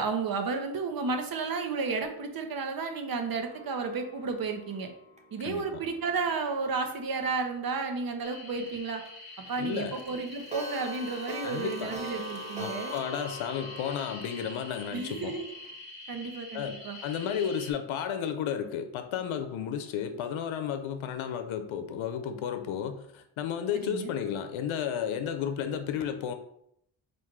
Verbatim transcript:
அவங்க அவர் வந்து உங்க மனசுலலாம் இவ்வளோ இடம் பிடிச்சிருக்கனால தான் நீங்க அந்த இடத்துக்கு அவர போய் கூப்பிட போயிருக்கீங்க. இதே ஒரு கண்டிப்பா. பிடிக்காத ஒரு ஆசிரியரா இருந்தா, நீங்க அந்த அளவுக்கு போயிருப்பீங்களா? "அப்பா நீங்க இல்ல. எப்போ போறீங்களோ போங்க" அப்படின்ற மாரி ஒரு கண்டிப்பா. நிலைமையில இருந்திருப்பீங்க. "அப்பாடா சாமி போனா" அப்படிங்கிற மாரி நாங்க நெனச்சுப்போம். கண்டிப்பா, அ கண்டிப்பா. அந்த மாரி ஒரு சில பாடங்கள் கூட இருக்கு. பத்தாம் வகுப்பு முடிச்சுட்டு, பதினொன்றாம் வகுப்பு, பன்னிரண்டாம் வகுப்பு வகுப்பு போறப்போ, நம்ம வந்து சூஸ் சரிங்க. பண்ணிக்கலாம். எந்த எந்த குரூப்ல, எந்த பிரிவுல போ